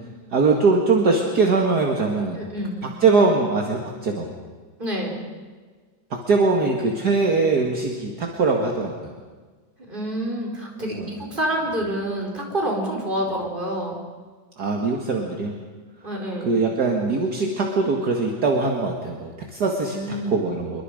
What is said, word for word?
아 그럼 좀 좀 더 쉽게 설명해 보자면 그 음음. 박재범 아세요? 박재범. 네. 박재범이 그 최애 음식이 타코라고 하더라고요. 음. 되게 그래서 미국 사람들은 타코를 엄청 좋아하더라고요. 아 미국 사람들이요? 예예. 그 약간 미국식 타코도 그래서 있다고 하는 것 같아요. 뭐 텍사스식 타코 뭐 이런 거.